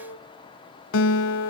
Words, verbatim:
(no speech)